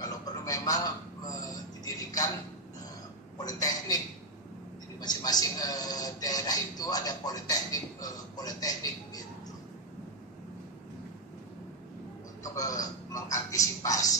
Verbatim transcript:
kalau perlu memang uh, didirikan uh, politeknik. Jadi masing-masing uh, daerah itu ada politeknik, uh, politeknik gitu, untuk uh, mengantisipasi